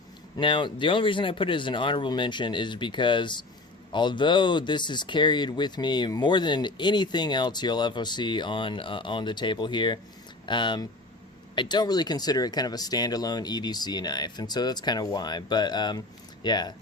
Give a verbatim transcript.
Now, the only reason I put it as an honorable mention is because although this is carried with me more than anything else you'll ever see on uh, on the table here, um, I don't really consider it kind of a standalone E D C knife, and so that's kind of why. But um, yeah,